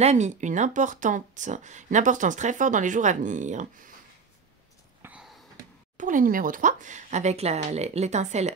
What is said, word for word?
ami, une importante, une importance très forte dans les jours à venir. Pour le numéro trois, avec l'étincelle